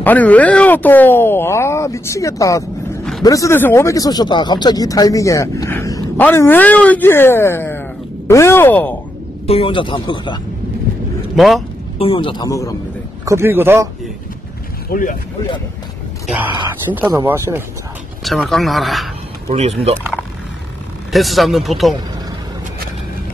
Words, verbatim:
아니 왜요 또? 아 미치겠다. 메르세데스는 오백 개 쏘셨다 갑자기 이 타이밍에. 아니 왜요 이게? 왜요? 똥이 혼자 다 먹어라. 뭐? 똥이 혼자 다 먹으랍니다. 커피 이거 다? 예. 올려 올려. 야 진짜 너무하시네 진짜. 제발 깡나 하나 올리겠습니다. 데스 잡는 보통